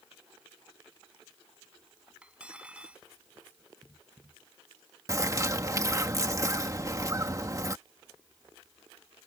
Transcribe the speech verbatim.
(no speech)